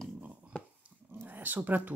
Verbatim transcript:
soprattutto